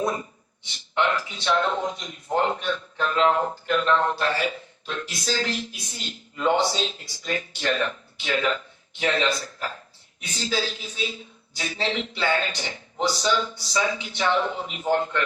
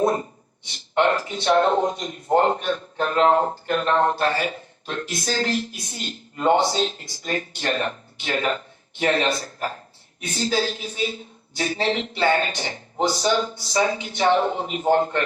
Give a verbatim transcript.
Moon earth के चारों ओर जो रिवॉल्व कर, कर रहा हो, कर रहा होता है, तो इसे भी इसी लॉ से एक्सप्लेन किया जा किया जा किया जा सकता है। इसी तरीके से जितने भी प्लैनेट हैं वो सब सन के चारों ओर रिवॉल्व कर